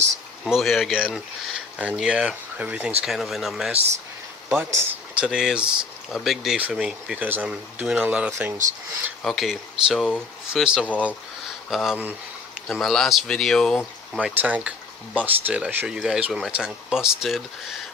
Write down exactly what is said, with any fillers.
mohair again, and yeah, everything's kind of in a mess, but today is a big day for me because I'm doing a lot of things. Okay, so first of all, um, in my last video my tank busted. I showed you guys when my tank busted.